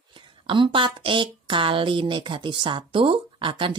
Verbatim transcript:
empat X kali negatif satu akan